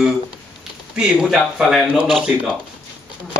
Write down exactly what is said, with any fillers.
พี่ผู้จักแฟนนกนกสินเนาะ